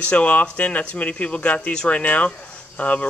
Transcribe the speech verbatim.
so often. Not too many people got these right now, uh, but